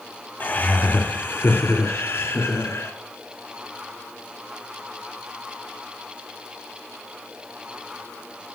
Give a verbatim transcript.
(no speech)